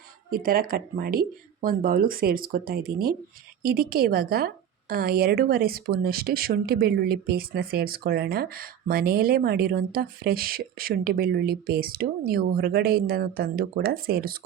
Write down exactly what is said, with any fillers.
ಈ ಥರ ಕಟ್ ಮಾಡಿ ಒಂದು ಬೌಲಿಗೆ ಸೇರಿಸ್ಕೊತಾ ಇದ್ದೀನಿ. ಇದಕ್ಕೆ ಇವಾಗ ಎರಡೂವರೆ ಸ್ಪೂನಷ್ಟು ಶುಂಠಿ ಬೆಳ್ಳುಳ್ಳಿ ಪೇಸ್ಟನ್ನ ಸೇರಿಸ್ಕೊಳ್ಳೋಣ. ಮನೆಯಲ್ಲೇ ಮಾಡಿರೋಂಥ ಫ್ರೆಶ್ ಶುಂಠಿ ಬೆಳ್ಳುಳ್ಳಿ ಪೇಸ್ಟು, ನೀವು ಹೊರಗಡೆಯಿಂದನೂ ತಂದು ಕೂಡ ಸೇರಿಸ್ಕೊ